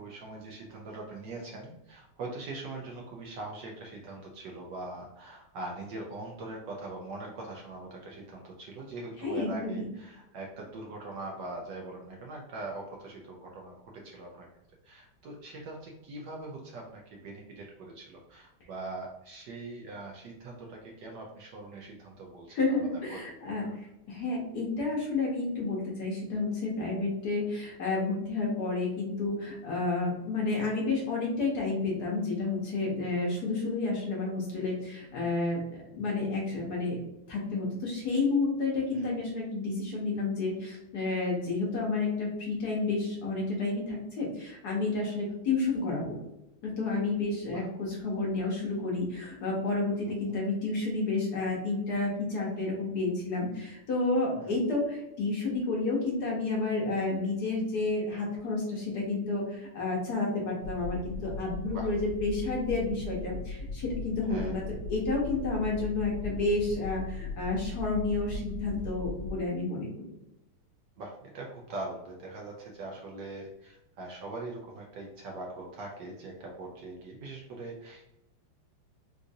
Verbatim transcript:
ওই সময় যে সিদ্ধান্তটা আপনি নিয়েছেন, হয়তো সেই সময়ের জন্য খুবই সাহসী একটা সিদ্ধান্ত ছিল বা আ নিজের অন্তরের কথা বা মনের কথা শোনার মতো একটা সিদ্ধান্ত ছিল। যেহেতু হ্যাঁ, এর আগে একদমই। একটা দুর্ঘটনা বা যাই বলেন না কেন, একটা অপ্রত্যাশিত ঘটনা ঘটেছিল আপনার ক্ষেত্রে। তো সেটা হচ্ছে কিভাবে হচ্ছে আপনাকে বেনিফিটেড করেছিল? বা সেই আ সিদ্ধান্তটাকে কেন আপনি স্মরণীয় সিদ্ধান্ত বলছেন আলাদা করে? আ হ্যাঁ, এটা আসলে আমি একটু বলতে চাই। সেটা হচ্ছে প্রাইভেটে আ ভর্তি হওয়ার পরে কিন্তু আ মানে আমি বেশ অনেকটাই টাইম পেতাম। যেটা হচ্ছে অ্যা শুধু, শুধুই আসলে আমার হোস্টেলে অ্যা মানে এক মানে থাকতে হতো। তো সেই মুহূর্তেটা কিন্তু হুম, আমি আসলে একটা ডিসিশন নিলাম যে অ্যা যেহেতু আমার একটা ফ্রি টাইম বেশ অনেকটা টাইমই থাকছে, আমি এটা আসলে টিউশন করাবো। তো আমি বেশ অ্যা বাহ! খোঁজখবর নেওয়া শুরু করি। আ পরবর্তীতে কিন্তু আমি টিউশনি বেশ আ তিন টা কি চার টা এরকম পেয়েছিলাম। তো হুম, এই তো টিউশনি করিয়েও কিন্তু আমি আমার আ নিজের যে হাত খরচটা সেটা কিন্তু আ চালাতে পারতাম। আমার কিন্তু আব্বুর বাহ! উপরে যে প্রেশার দেওয়ার বিষয়টা সেটা কিন্তু হতো হ্যাঁ। না। তো এটাও কিন্তু আমার জন্য একটা বেশ আ আ স্মরণীয় সিদ্ধান্ত বলে আমি মনে করি। বাহ! এটা খুব দারুণ যে দেখা যাচ্ছে যে আসলে আ সবারই এরকম একটা ইচ্ছা বা আগ্রহ থাকে যে একটা পর্যায়ে গিয়ে বিশেষ করে